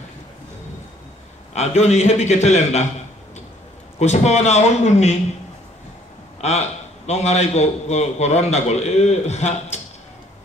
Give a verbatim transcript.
a joni hebi ke telenda ko sipawana hondum ni a non ngaray ko ko ronda gol e